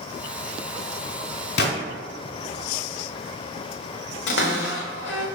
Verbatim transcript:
(no speech)